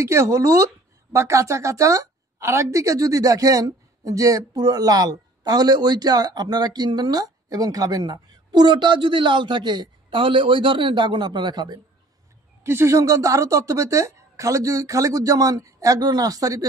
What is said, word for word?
দিকে হলুদ বা কাঁচা কাঁচা, আর একদিকে যদি দেখেন যে পুরো লাল, তাহলে ওইটা আপনারা কিনবেন না এবং খাবেন না। পুরোটা যদি লাল থাকে তাহলে ওই ধরনের ড্রাগন আপনারা খাবেন। কৃষি সংক্রান্ত আরও তথ্য পেতে খালেকুজ্জামান অ্যাগ্রো নার্সারি